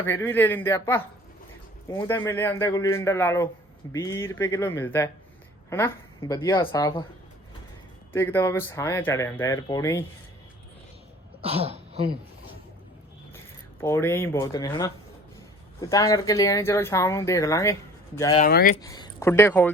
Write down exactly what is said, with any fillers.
फिर भी ले लेंगे आप ਉਹ ਤਾਂ ਮਿਲ ਜਾਂਦਾ ਗੁੱਲੀ ਡੰਡਾ ਲਾ ਲਓ ਵੀਹ ਰੁਪਏ ਕਿਲੋ ਮਿਲਦਾ ਹੈ ਹਨਾ ਵਧੀਆ ਸਾਫ ਤੇ ਇੱਕ ਤਾਂ ਬਾਬਾ ਸਾਹ ਚੜ ਜਾਂਦਾ ਯਾਰ ਪੌੜੀਆਂ ਹੀ ਪੌੜੀਆਂ ਹੀ ਬਹੁਤ ਨੇ ਹਨਾ ਤੇ ਤਾਂ ਕਰਕੇ ਲੈ ਆਣੀ ਚਲੋ ਸ਼ਾਮ ਨੂੰ ਦੇਖ ਲਾਂਗੇ ਜਾ ਆਵਾਂਗੇ ਖੁੱਡੇ ਖੋਲ